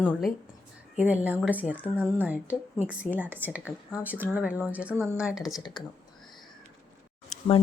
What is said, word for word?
ഉള്ളി ഇതെല്ലാം കൂടെ ചേർത്ത് നന്നായിട്ട് മിക്സിയിൽ അരച്ചെടുക്കണം. ആവശ്യത്തിനുള്ള വെള്ളവും ചേർത്ത് നന്നായിട്ട് അരച്ചെടുക്കണം.